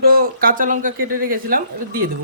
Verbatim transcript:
কাঁচা লঙ্কা কেটে রেখেছিলাম, এটা দিয়ে দেবো।